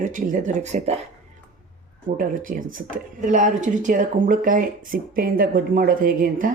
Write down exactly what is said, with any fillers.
ರುಚಿ ಇಲ್ಲದೆ ದೊರಕಿ ಸಹಿತ ಊಟ ರುಚಿ ಅನಿಸುತ್ತೆ. ಇದೆಲ್ಲ ರುಚಿ ರುಚಿಯಾದ ಕುಂಬಳಕಾಯಿ ಸಿಪ್ಪೆಯಿಂದ ಗೊಜ್ಜು ಮಾಡೋದು ಹೇಗೆ ಅಂತ